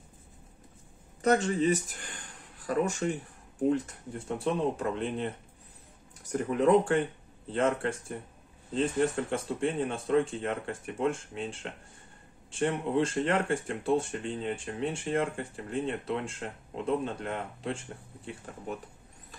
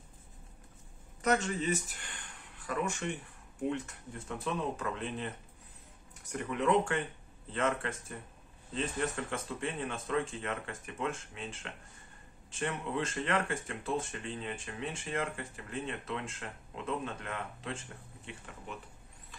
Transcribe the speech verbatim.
Также есть хороший пульт дистанционного управления с регулировкой яркости. Есть несколько ступеней настройки яркости, больше-меньше. Чем выше яркость, тем толще линия. Чем меньше яркость, тем линия тоньше. Удобно для точных каких-то работ.